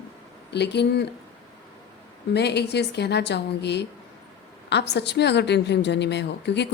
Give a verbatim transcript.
लेकिन मैं एक चीज़ कहना चाहूँगी, आप सच में अगर ट्विन फ्लेम जर्नी में हो, क्योंकि